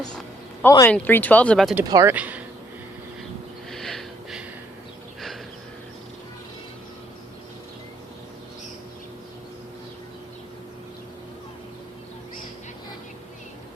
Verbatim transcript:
Oh, and three twelve is about to depart.